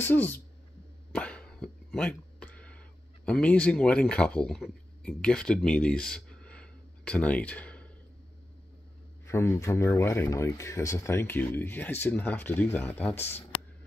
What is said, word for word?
This is my amazing wedding couple gifted me these tonight from from their wedding, like, as a thank you. You guys didn't have to do that. That's